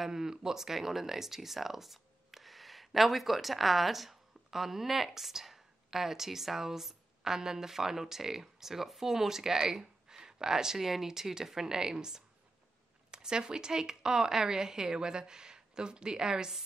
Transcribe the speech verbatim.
um, what's going on in those two cells. Now we've got to add our next uh, two cells and then the final two. So we've got four more to go, but actually only two different names. So if we take our area here where the, the, the air is